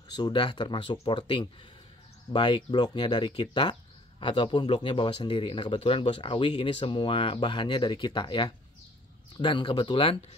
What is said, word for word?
sudah termasuk porting, baik bloknya dari kita ataupun bloknya bawa sendiri. Nah kebetulan Bos Awih ini semua bahannya dari kita ya. Dan kebetulan